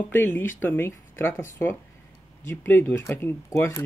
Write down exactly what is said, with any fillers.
Uma playlist também que trata só de Play dois, para quem gosta